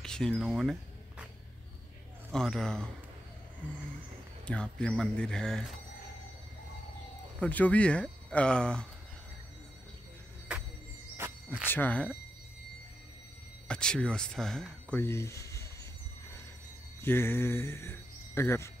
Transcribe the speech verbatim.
रखी है इन लोगों ने। और यहाँ पे मंदिर है और जो भी है आ, अच्छा है, अच्छी व्यवस्था है। कोई ये अगर